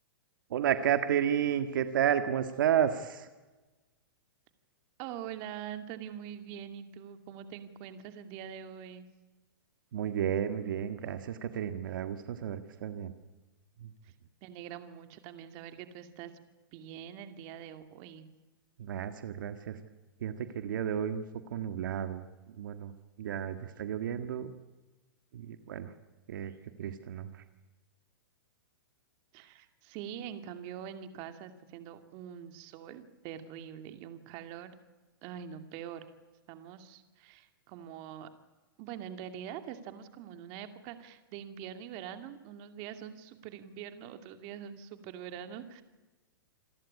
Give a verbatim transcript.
Hola, Katherine, ¿qué tal? ¿Cómo estás? Hola, Anthony, muy bien. ¿Y tú cómo te encuentras el día de hoy? Muy bien, muy bien. Gracias, Katherine. Me da gusto saber que estás bien. Me alegra mucho también saber que tú estás bien el día de hoy. Gracias, gracias. Fíjate que el día de hoy un poco nublado. Bueno, ya, ya está lloviendo y bueno, qué, qué triste, ¿no? Sí, en cambio en mi casa está haciendo un sol terrible y un calor, ay no, peor. Estamos como, bueno, en realidad estamos como en una época de invierno y verano. Unos días son súper invierno, otros días son súper verano.